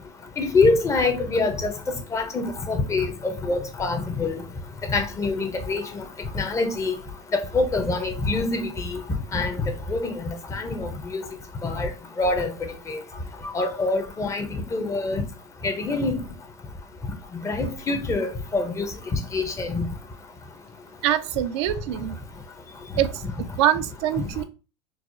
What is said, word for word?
It feels like we are just scratching the surface of what's possible. The continued integration of technology, the focus on inclusivity, and the growing understanding of music's broad- broader benefits are all pointing towards a really bright future for music education. Absolutely. It's constantly